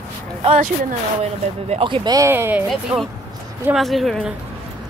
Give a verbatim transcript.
Oh, that shit, no, no, wait, no, baby, baby. Okay, babe. Baby. Oh, look at my screen right now.